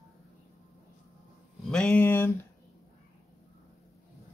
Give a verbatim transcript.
Man.